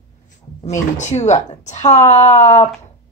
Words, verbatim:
maybe two at the top.